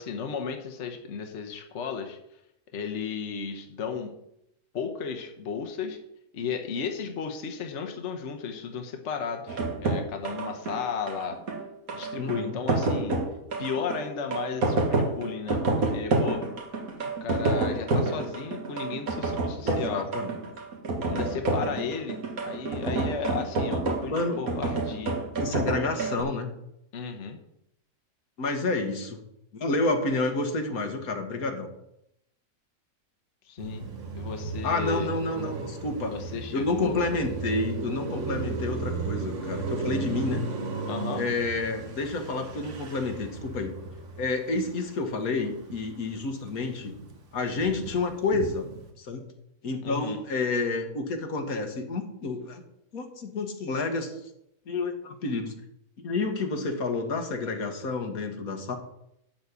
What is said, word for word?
assim, normalmente essas, nessas escolas eles dão poucas bolsas e, e esses bolsistas não estudam juntos, eles estudam separados, é, cada um numa sala, distribuem. Então, assim, piora ainda mais esse tipo de bullying, né? Porque, pô, o cara já tá sozinho com ninguém do seu ciclo social. Ainda separa ele, aí, aí é assim, é um pouco de covardia. Segregação, né? Uhum. Mas é isso. Valeu a opinião, eu gostei demais, viu, cara? Obrigadão. Sim, e você... Ah, não, não, não, não, desculpa. Você eu não complementei, eu não complementei outra coisa, cara, que eu falei de mim, né? Uhum. É, deixa eu falar porque eu não complementei, desculpa aí. É, é isso que eu falei, e, e justamente, a gente tinha uma coesão, certo? Então, uhum. é, o que que acontece? Quantos, quantos colegas tinham apelidos? E aí o que você falou da segregação dentro da sala,